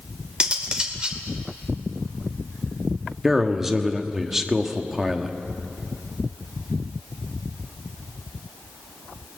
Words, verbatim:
Carol was evidently a skillful pilot.